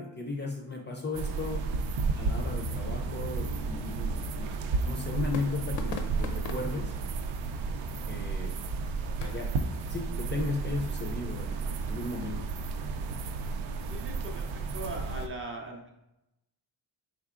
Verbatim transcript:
Que digas, me pasó esto a la hora del trabajo, no sé, una anécdota que, que recuerdes, eh, ya, sí, que tengas que haya sucedido en algún momento. Con respecto a, a la